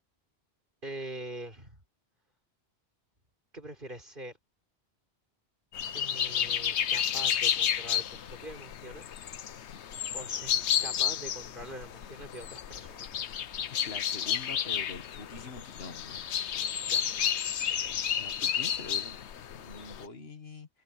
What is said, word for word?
Eh, ¿qué prefieres ser? Eh, ¿capaz de controlar tus propias emociones o ser capaz de controlar las emociones de otras personas? La segunda, pero del putísimo tirón. Ya. ¿Tú qué? Pero voy